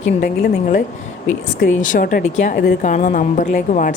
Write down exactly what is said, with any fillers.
ഉണ്ടെങ്കിൽ നിങ്ങൾ സ്ക്രീൻഷോട്ട് അടിക്കുക, ഇതിൽ കാണുന്ന നമ്പറിലേക്ക് വാട്സപ്പ്